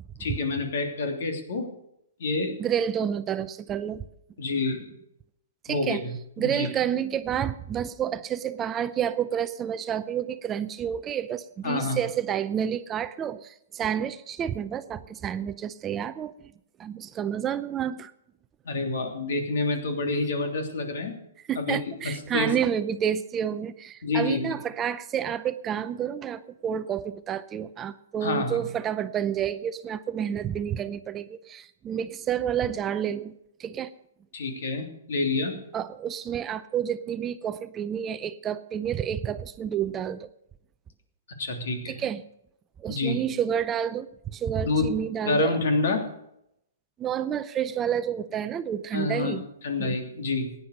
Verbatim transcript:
ठीक है, मैंने पैक करके इसको ये ग्रिल दोनों तरफ से कर लो जी। ठीक है, ग्रिल करने के बाद बस वो अच्छे से बाहर की आपको क्रस्ट समझ आ गई होगी, क्रंची हो गई, बस बीच से ऐसे डायगोनली काट लो सैंडविच की शेप में, बस आपके सैंडविचेस तैयार हो गए। अब उसका मजा लो आप। अरे वाह, देखने में तो बड़े ही जबरदस्त लग रहे हैं, अभी खाने में भी टेस्टी होंगे। अभी ना फटाक से आप एक काम करो, मैं आपको कोल्ड कॉफी बताती हूँ, आप हाँ, जो फटाफट बन जाएगी, उसमें आपको मेहनत भी नहीं करनी पड़ेगी। मिक्सर वाला जार ले लो, ठीक है? ठीक है, ले लिया। और उसमें आपको जितनी भी कॉफी पीनी है, एक कप पीनी है तो एक कप उसमें दूध डाल दो। अच्छा, ठीक है। ठीक है, उसमें ही शुगर डाल दो, शुगर चीनी डाल दो। ठंडा नॉर्मल फ्रिज वाला जो होता है ना दूध, ठंडा ही ठंडा ही जी।